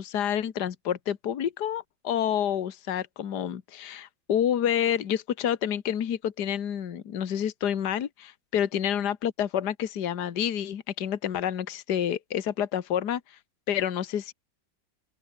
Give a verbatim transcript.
usar el transporte público o usar como Uber. Yo he escuchado también que en México tienen, no sé si estoy mal, pero tienen una plataforma que se llama Didi. Aquí en Guatemala no existe esa plataforma, pero no sé si